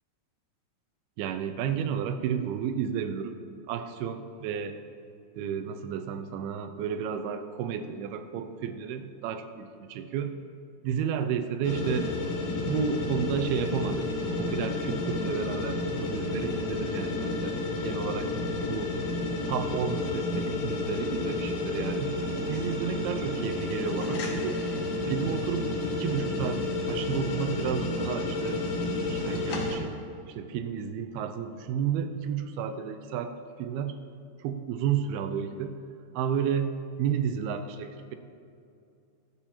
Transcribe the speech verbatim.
Yani ben genel olarak bilim kurgu izlemiyorum. Aksiyon ve e, nasıl desem sana böyle biraz daha komedi ya da korku filmleri daha çok ilgimi çekiyor. Dizilerde ise de işte bu konuda şey yapamadık. Popüler kültürle beraber bu dizileri izledim yani ben de. Genel olarak bu top on listesindeki dizileri izlemişimdir yani. Dizi izlemek daha çok keyifli geliyor bana. Çünkü filme oturup iki buçuk saat başında oturmak birazcık daha işte işten gelmişim. İşte film izleyeyim tarzını düşündüğümde iki buçuk saat ya da iki saatlik filmler çok uzun süre alıyor gibi. Ama böyle mini diziler işte kırk